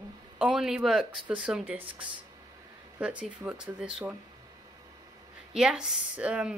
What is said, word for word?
only works for some discs. Let's see if it works for this one. Yes, um,